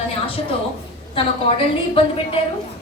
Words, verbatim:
అనే ఆశతో తమ కోడల్ని ఇబ్బంది పెట్టారు,